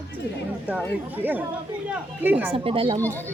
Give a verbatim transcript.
Sa pedala mo.